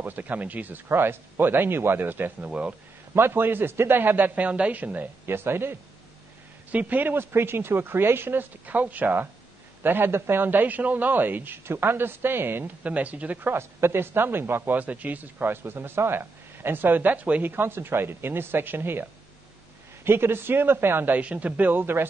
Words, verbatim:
was to come in Jesus Christ. Boy, they knew why there was death in the world. My point is this, did they have that foundation there? Yes, they did. See, Peter was preaching to a creationist culture that had the foundational knowledge to understand the message of the cross. But their stumbling block was that Jesus Christ was the Messiah. And so that's where he concentrated, in this section here. He could assume a foundation to build the rest